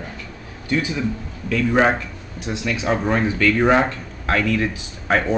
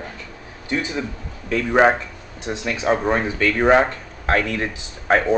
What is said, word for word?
Due to the baby rack, to the snakes outgrowing this baby rack, I needed, I ordered